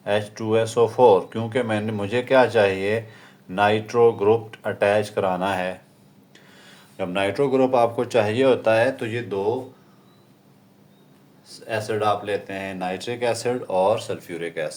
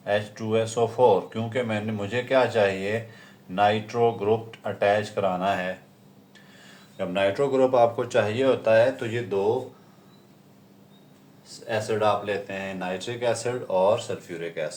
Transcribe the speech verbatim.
H two S O four, क्योंकि मैंने मुझे क्या चाहिए, नाइट्रो ग्रुप अटैच कराना है। जब नाइट्रो ग्रुप आपको चाहिए होता है तो ये दो एसिड आप लेते हैं, नाइट्रिक एसिड और सल्फ्यूरिक एसिड।